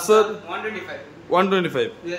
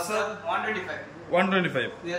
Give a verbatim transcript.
Sir, one twenty-five. one twenty-five. Yes.